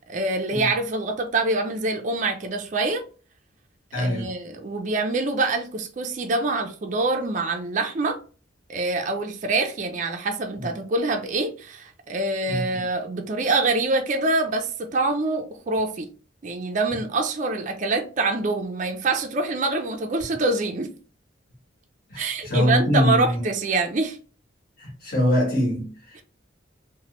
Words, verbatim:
آه، اللي هي مم. عارف الغطا بتاعه بيبقى عامل زي القمع كده شوية. ايوه. آه، وبيعملوا بقى الكسكسي ده مع الخضار مع اللحمة، آه، او الفراخ، يعني على حسب انت مم. هتاكلها بايه. مم. آه، بطريقة غريبة كده بس طعمه خرافي. يعني ده من اشهر الاكلات عندهم، ما ينفعش تروح المغرب وما تاكلش طاجين. يبقى انت ما شوقتيني. روحتش يعني. شوقتيني.